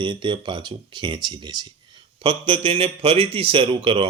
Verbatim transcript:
તે પાછું ખેંચી લે છે. ફક્ત તેને ફરીથી શરૂ કરવા